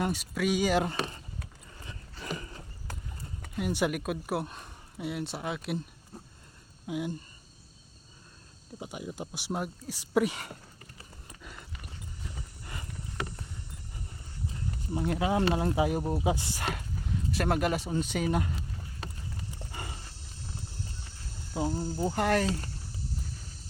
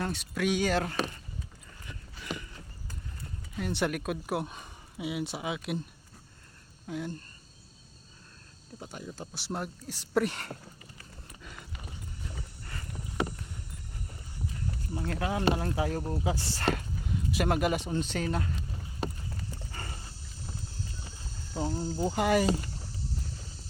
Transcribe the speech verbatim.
ang sprayer. Ayan sa likod ko, ayan sa akin, ayan, di pa tayo tapos mag spray. Manghiram na lang tayo bukas kasi mag alas onse na. Ito ang buhay